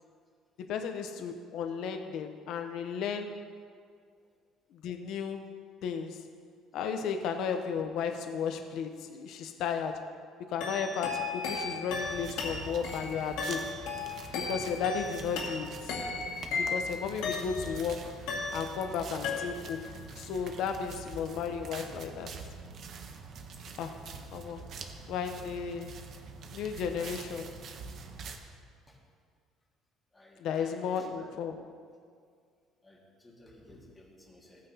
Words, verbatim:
The person needs to unlearn them and relearn the new things. How you say you cannot help your wife to wash plates if she's tired? You cannot help her to cook if she's running late from work and you're at home because your daddy did not do it. Because your mommy will go to work and come back and still cook. So that means you must marry a wife like that. Ah, come on. Why in the new generation I there is more info. I totally get everything you said.